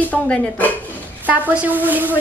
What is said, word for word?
Itong ganito. Tapos yung huling-huli